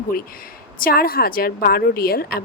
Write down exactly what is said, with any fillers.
ভরি চার হাজার বারো রিয়াল